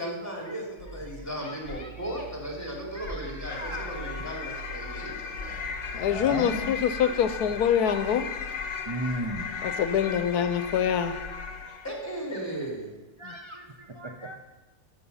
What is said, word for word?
Calmare, io sto izdavanemo atrás ya no todo lo que le da, eso lo que le encanta. Ajua mostró sote ofungua lango. Mm. Akabenga ndani kwa ya.